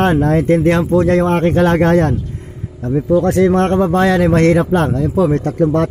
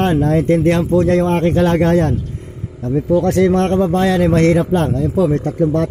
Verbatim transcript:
Naintindihan po niya yung aking kalagayan. Kami po kasi mga kababayan ay mahirap lang. Ayun po, may tatlong bata.